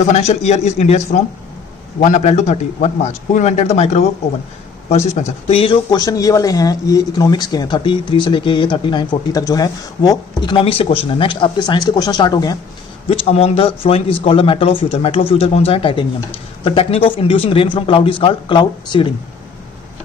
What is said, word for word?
The financial year is India's from one April to thirty-first March. Who invented the microwave oven? Pursed Spencer. तो ये जो question ये वाले हैं ये इकोनॉमिक्स के हैं, तैंतीस से लेके ये उनतालीस चालीस तक जो है वो इकोनॉमिक्स के क्वेश्चन है। नेक्स्ट आपके साइंस के क्वेश्चन स्टार्ट हो गए हैं। Which among the following is called the metal of future? Metal of future कौन सा है? Titanium. The technique of inducing rain from cloud is called cloud seeding.